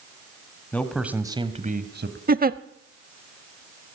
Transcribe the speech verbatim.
No person seemed to be surprised.